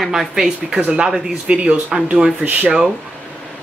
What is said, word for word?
in my face because a lot of these videos I'm doing for show.